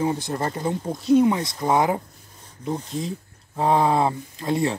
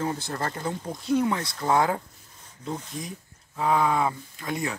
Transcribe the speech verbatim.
Vamos observar que ela é um pouquinho mais clara do que a, a liana.